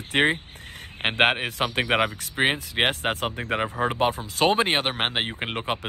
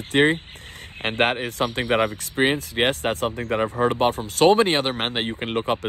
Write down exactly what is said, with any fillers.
theory. And that is something that I've experienced. Yes, that's something that I've heard about from so many other men that you can look up